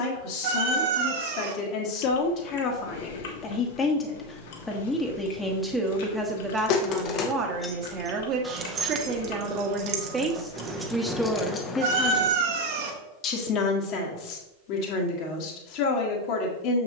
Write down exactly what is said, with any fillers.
sight was so unexpected and so terrifying that he fainted, but immediately came to because of the vast amount of water in his hair, which, trickling down over his face, restored his consciousness. "Just nonsense," returned the ghost, throwing a quart of in